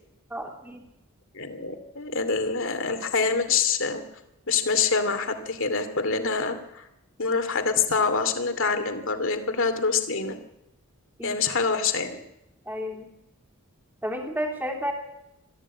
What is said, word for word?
ال- الحياة مش مش ماشية مع حد كده، كلنا نمر في حاجات صعبة عشان نتعلم برضه، هي كلها دروس لينا، يعني مش حاجة وحشة يعني. ايوه. طب انت طيب شايفة